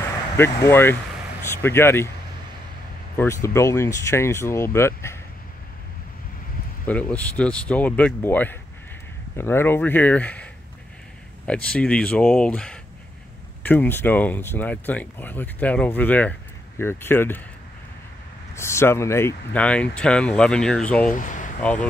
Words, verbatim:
big boy spaghetti. Of course, the building's changed a little bit, but it was still, still a big boy. And right over here, I'd see these old tombstones, and I'd think, boy, look at that over there. You're a kid, seven, eight, nine, ten, eleven years old, all those